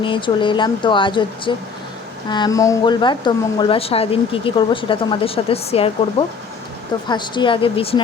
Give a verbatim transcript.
নিয়ে চলে এলাম। তো আজ হচ্ছে মঙ্গলবার, তো মঙ্গলবার সারাদিন কী কী করবো সেটা তোমাদের সাথে শেয়ার করব। তো ফার্স্টেই আগে বিছানা